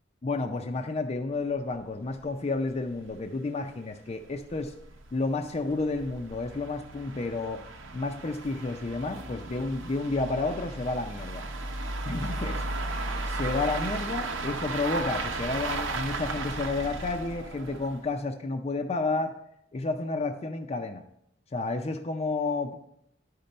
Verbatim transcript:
Bueno, pues imagínate uno de los bancos más confiables del mundo, que tú te imagines que esto es lo más seguro del mundo, es lo más puntero, más prestigioso y demás, pues de un, de un día para otro se va a la mierda. Entonces, se va a la mierda, esto provoca que se vaya, mucha gente se va de la calle, gente con casas que no puede pagar, eso hace una reacción en cadena. O sea, eso es como,